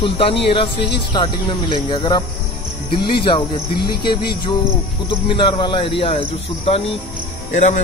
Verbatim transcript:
सुल्तानी era से ही starting में मिलेंगे। अगर आप दिल्ली जाओगे, दिल्ली के भी जो कुतुब मीनार वाला एरिया है जो सुल्तानी एरा में